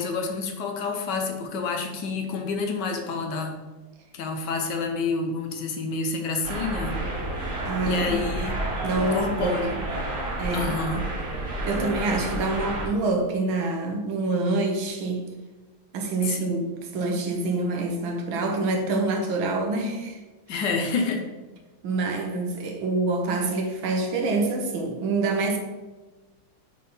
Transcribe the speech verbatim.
eu gosto muito de colocar alface, porque eu acho que combina demais o paladar. Que a alface, ela é meio, vamos dizer assim, meio sem gracinha. E Hum, aí... dá um corpóreo. É, Aham. eu também acho que dá um, um up na, no lanche, assim, nesse, Sim. nesse lanchezinho mais natural, que não é tão natural, né? Mas é, o alface ele faz diferença, assim. Ainda mais